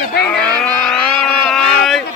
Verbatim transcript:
Ay!